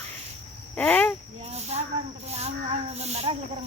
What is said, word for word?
Eh? Ya,